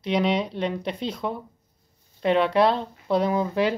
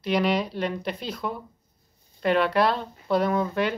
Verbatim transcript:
tiene lente fijo, pero acá podemos ver